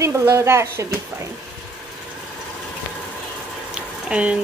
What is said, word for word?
Anything below that should be fine. And